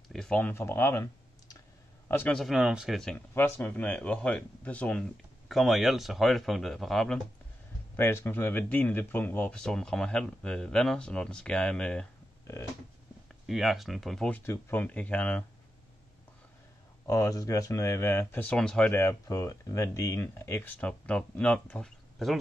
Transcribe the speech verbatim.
Det er formen for parabolen. Og så skal man så finde ud af nogle forskellige ting. Først skal man finde ud af, hvor højt personen kommer i alt, så højdepunktet af parabolen. Bagefter skal man finde ud af værdien i det punkt, hvor personen rammer halv ved vandet, så når den skærer med øh, y-aksen på en positiv punkt i kernen. Og så skal vi også finde ud af, hvad personens højde er på værdien af x, når, når, når personens